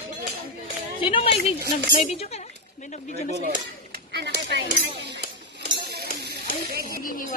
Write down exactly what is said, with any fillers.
Sino may video? May video ka na? May nag-video na sa'yo? Ah, nakipay.